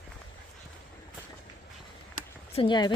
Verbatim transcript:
ส่วนใหญ่